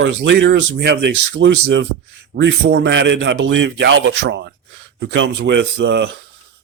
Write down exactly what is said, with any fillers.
As leaders, we have the exclusive reformatted, I believe, Galvatron, who comes with uh,